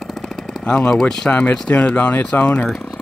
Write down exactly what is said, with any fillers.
I don't know which time it's doing it on its own or